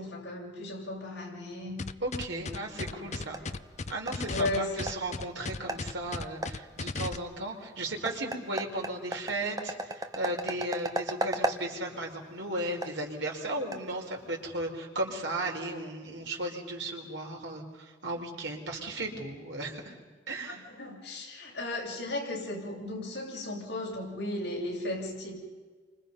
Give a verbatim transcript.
quand même plusieurs fois par année. Ok, ah, c'est cool ça. Ah non, c'est sympa ouais, de se rencontrer comme ça euh, de temps en temps. Je ne sais pas si vous voyez pendant des fêtes, euh, des, euh, des occasions spéciales, par exemple Noël, des anniversaires, ou non, ça peut être euh, comme ça, allez, on, on choisit de se voir euh, un week-end parce qu'il fait beau. Euh, je dirais que c'est pour donc ceux qui sont proches, donc oui, les, les fêtes style